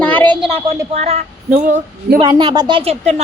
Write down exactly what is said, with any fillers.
నా రేంజ్ నాకు వండి పోరా నువ్వు నువ్వు అన్ని అబద్ధాలు చెప్తున్నావు.